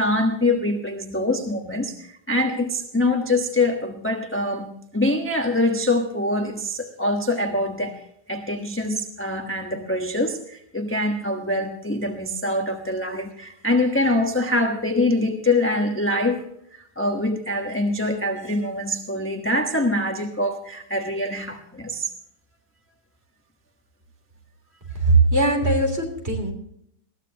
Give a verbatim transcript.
can't be replace those moments. And it's not just a, but um, being a rich or poor, it's also about the attentions uh, and the pressures. You can uh, wealthy the miss out of the life, and you can also have very little and life uh, with ev- enjoy every moment fully. That's a magic of a real happiness. Yeah, and I also think